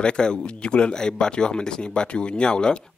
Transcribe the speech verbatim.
rek jiguleen ay baat yoo xamante ni baat yu ñaaw la